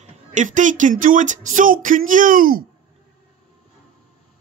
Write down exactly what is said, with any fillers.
If they can do it, so can you!